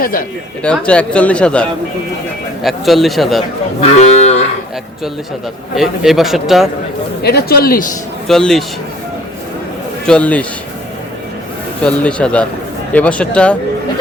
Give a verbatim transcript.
এটা হচ্ছে একচল্লিশ হাজার একচল্লিশ হাজার একচল্লিশ হাজার এই পাশেরটা এটা চল্লিশ চল্লিশ চল্লিশ চল্লিশ হাজার এ পাশেরটা